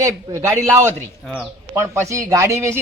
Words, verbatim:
ગાડી લાવો ત્રી પણ પછી ગાડી વેચી